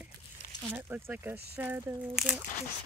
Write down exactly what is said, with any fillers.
And it looks like a shed a little bit.